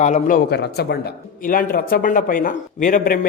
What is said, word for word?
కాలంలో ఒక రచ్చబండ. ఇలాంటి రచ్చబండ పైన వీరబ్రహ్మేంద్ర